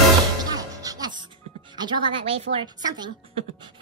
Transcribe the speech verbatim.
I got it. Yes. I drove all that way for something.